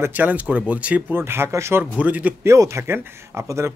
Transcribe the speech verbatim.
challenge করে বলছি, পুরো ঢাকা শহর ঘুরে যদি পেয়েও থাকেন আপনাদের